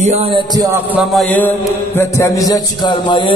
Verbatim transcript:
İhaneti aklamayı ve temize çıkarmayı